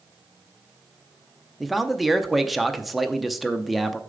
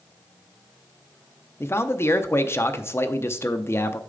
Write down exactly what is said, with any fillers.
They found that the earthquake shock had slightly disturbed the apparatus.